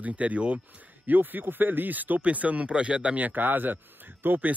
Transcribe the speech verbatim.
do interior. E eu fico feliz, estou pensando num projeto da minha casa, estou pensando